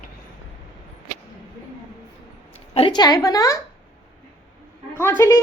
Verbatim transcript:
अरे चाय बना, कहाँ चली?